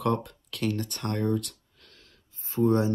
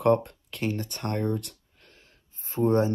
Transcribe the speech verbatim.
Cup, kind of tired. Four